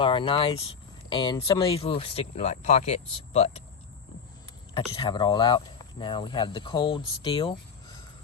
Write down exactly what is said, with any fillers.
are nice, and some of these will stick into like pockets, but I just have it all out. Now we have the cold steel.